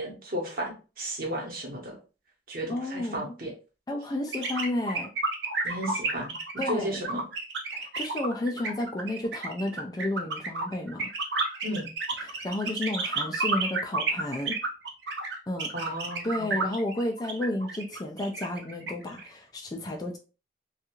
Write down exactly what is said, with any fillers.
做饭、洗碗什么的，觉得不太哦，方便。哎，我很喜欢哎，你很喜欢，你做些对，什么？就是我很喜欢在国内去淘那种就露营装备嘛，嗯，然后就是那种韩式的那个烤盘，嗯，对，哦，然后我会在露营之前在家里面都把食材都